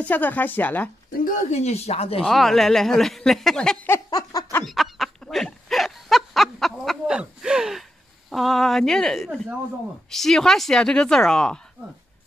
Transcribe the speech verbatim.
现在还写了？我给你下再写。哦，来来来来。啊，你喜欢写这个字儿啊？嗯。